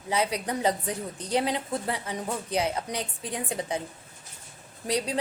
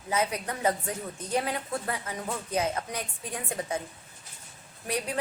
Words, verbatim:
Life एकदम luxury होती है। ये मैंने खुद अनुभव किया है, अपने एक्सपीरियंस से बता रही हूँ। May be